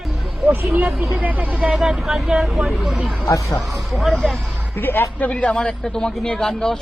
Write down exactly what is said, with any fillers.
আচ্ছা, দিদি একটা মিনিট আমার একটা তোমাকে নিয়ে গান গাওয়া